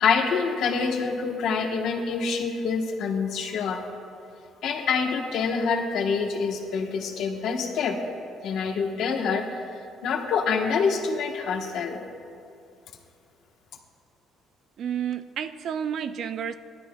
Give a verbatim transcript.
I do encourage her to try even if she feels unsure. And I do tell her courage is built step by step. And I do tell her not to underestimate herself. Mm, I tell my younger